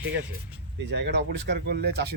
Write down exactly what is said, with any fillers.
ঠিক আছে। এই জায়গাটা অপরিষ্কার করলে চাষি